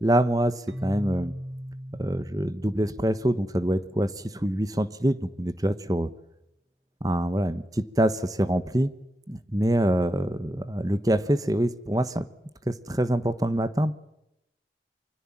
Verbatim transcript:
Là, moi, c'est quand même, heu heu, je double espresso, donc ça doit être quoi? six ou huit centilitres, donc on est déjà sur, heu, un voilà, une petite tasse assez remplie. Mais, heu, le café, c'est oui, pour moi, c'est en tout cas, c'est très important le matin